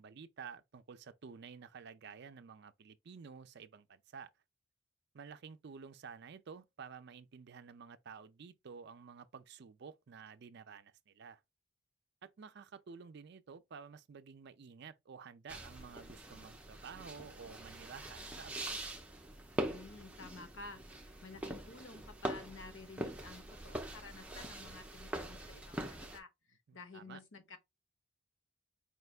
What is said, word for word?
balita tungkol sa tunay na kalagayan ng mga Pilipino sa ibang bansa. Malaking tulong sana ito para maintindihan ng mga tao dito ang mga pagsubok na dinaranas nila. At makakatulong din ito para mas maging maingat o handa ang mga gusto magtrabaho o manirahan sa abroad. Hmm, tama ka. Malaking tulong kapag naririnig ang totoong karanasan ng mga Pilipino sa ibang bansa. Dahil Tama. mas nagka